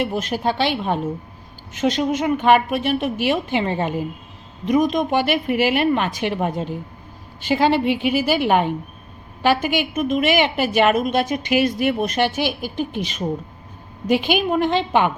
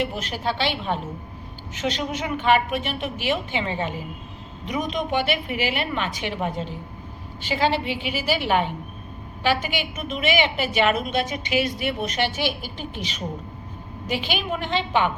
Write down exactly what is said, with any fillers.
বসে থাকাই ভালো। শশীভূষণ ঘাট পর্যন্ত গিয়েও থেমে গেলেন। দ্রুত পদে ফিরে এলেন মাছের বাজারে। সেখানে ভিখিরিদের লাইন। তার থেকে একটু দূরে একটা জারুল গাছে ঠেস দিয়ে বসে আছে একটি কিশোর। দেখেই মনে হয় পাগল।